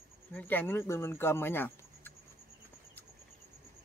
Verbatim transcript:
Chai miếng nước tương lên cơm cả nhà.